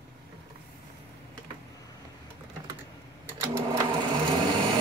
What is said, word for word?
(no speech)